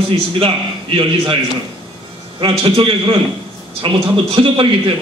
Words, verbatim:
수 있습니다. 이 열린 사회에서는. 그러나 저쪽에서는 잘못하면 터져버리기 때문에